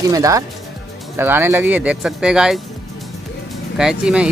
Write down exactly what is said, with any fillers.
जिम्मेदार लगाने लगी है, देख सकते हैं गाइस कैंची में